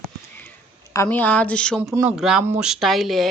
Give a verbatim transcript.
আমি আজ সম্পূর্ণ গ্রাম্য স্টাইলে